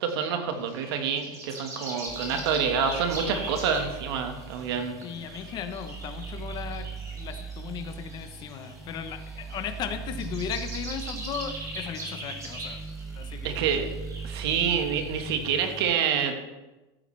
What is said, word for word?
Estos son unos hot dogs que aquí, que son como con harto agregado, son muchas cosas encima también. Y a mí en general no me gusta mucho como la, la aceituna y cosas que tiene encima. Pero la, honestamente, si tuviera que seguir con esos dos, esa pizza se ve asquerosa. Así que... Es que, sí, ni, ni siquiera es que